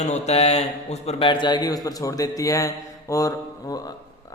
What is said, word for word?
होता है उस पर बैठ जाएगी, उस पर छोड़ देती है और